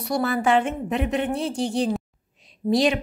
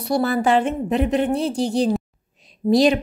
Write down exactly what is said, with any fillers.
мұсылмандардың бір-біріне деген мейірбандық